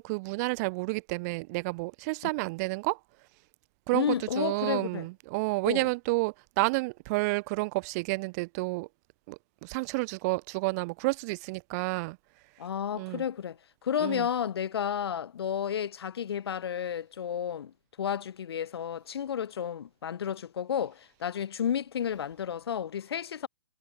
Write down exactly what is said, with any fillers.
그 문화를 잘 모르기 때문에 내가 뭐 실수하면 안 되는 거? 그런 음, 것도 좀, 어, 그래, 그래. 어, 왜냐면 어. 또 나는 별 그런 거 없이 얘기했는데 또 뭐 상처를 주거, 주거나 뭐 그럴 수도 있으니까, 아, 음, 그래, 그래. 음, 그러면 내가 너의 자기 개발을 좀 도와주기 위해서 친구를 좀 만들어 줄 거고, 나중에 줌 미팅을 만들어서 우리 셋이서